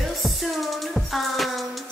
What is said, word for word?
real soon. Um,